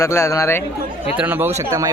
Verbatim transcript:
लागणार आहे मित्रांनो, बघू शकता.